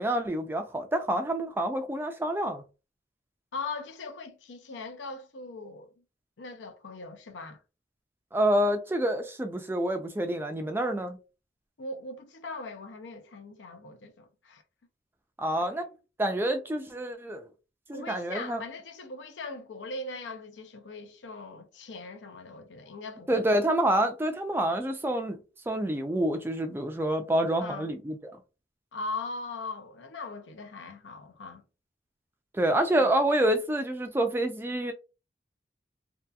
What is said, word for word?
样的礼物比较好，但好像他们好像会互相商量。哦，就是会提前告诉那个朋友是吧？呃，这个是不是我也不确定了，你们那儿呢？我我不知道哎，我还没有参加过这种。啊，那感觉就是就不是会像，感觉他，反正就是不会像国内那样子，就是会送钱什么的，我觉得应该不会。对对，他们好像对他们好像是送送礼物，就是比如说包装好的礼嗯，物这样。哦，那我觉得还好哈。对，而且啊，我有一次就是坐飞机